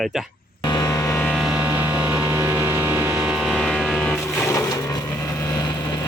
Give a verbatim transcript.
ไปจ้ะ